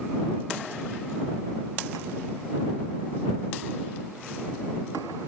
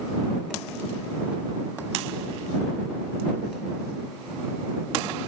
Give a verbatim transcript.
(no speech)